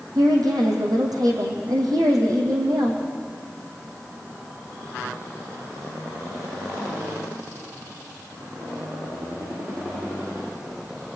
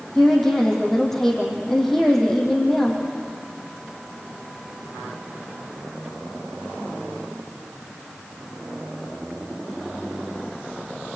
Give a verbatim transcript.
Here again is the little table, and here is the evening meal.